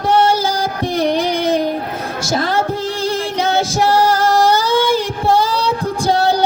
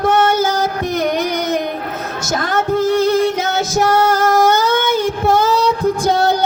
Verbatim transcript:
বলতে স্বাধীন